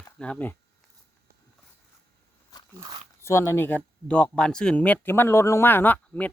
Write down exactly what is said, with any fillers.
นะครับเนี่ยส่วนอันนี้ก็ดอกบานซื่นเม็ดที่มันหล่นลงมาเนาะเม็ด